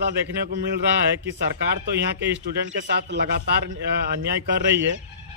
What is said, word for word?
देखने को मिल रहा है कि सरकार तो यहाँ के स्टूडेंट के साथ लगातार अन्याय कर रही है।